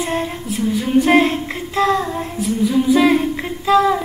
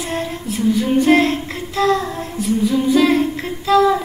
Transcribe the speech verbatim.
Zum zum zehkta, zum zum zehkta.